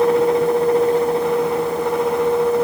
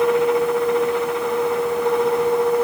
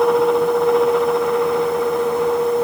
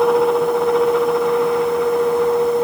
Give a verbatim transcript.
(no speech)